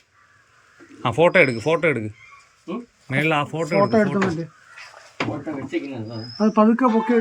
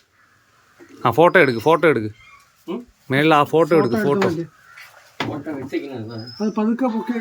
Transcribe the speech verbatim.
ആ ഫോട്ടോ എടുക്ക് ഫോട്ടോ എടുക്ക് മേളിൽ ആ ഫോട്ടോ എടുക്ക് ഫോട്ടോ അത് പതുക്കെ പൊക്കി